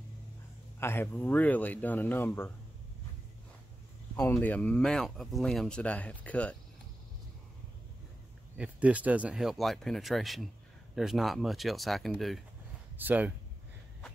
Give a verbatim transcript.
I have really done a number on the amount of limbs that I have cut. If this doesn't help light penetration, there's not much else I can do. So